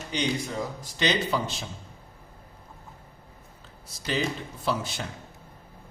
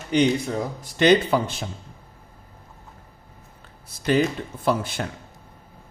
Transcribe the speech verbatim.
is a state function. State function.